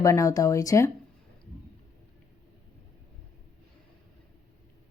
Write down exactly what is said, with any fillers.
બનાવતા હોય છે।